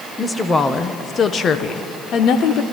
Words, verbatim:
Mister Waller, still chirpy, had nothing but